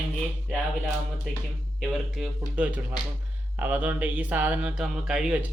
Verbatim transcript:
എങ്കിൽ രാവിലെ ആകുമ്പോഴത്തേക്കും ഇവർക്ക് ഫുഡ് വെച്ച് കൊടുക്കണം. അപ്പം അതുകൊണ്ട് ഈ സാധനമൊക്കെ നമ്മൾ കഴുകി വെച്ചു.